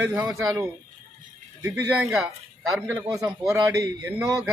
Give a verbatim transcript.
ఐదు సంవత్సరాలు దిగ్విజయంగా కార్మికుల కోసం పోరాడి ఎన్నో